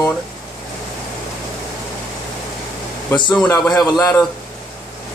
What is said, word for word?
on it. But soon I will have a lot of